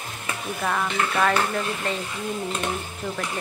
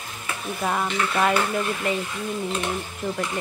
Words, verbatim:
ఇంకా మీకు ఆ వీడియోలో ఇట్లా వేసింది నేను చూపట్లేదు.